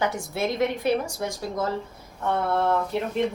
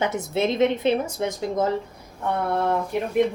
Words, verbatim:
that is very very famous. West Bengal, uh, you know,